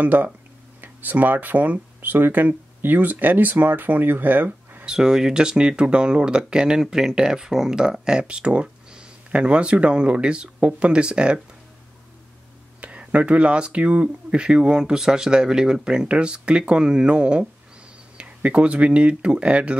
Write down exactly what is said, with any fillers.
on the smartphone, so you can use any smartphone you have. So you just need to download the Canon Print app from the App Store, and once you download this, open this app. Now it will ask you if you want to search the available printers. Click on no, because we need to add the